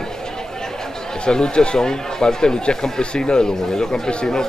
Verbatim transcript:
Esas luchas son parte de luchas campesinas de los movimientos campesinos